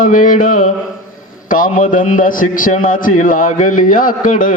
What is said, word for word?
वेड कामधंदा शिक्षणाची लागली आकड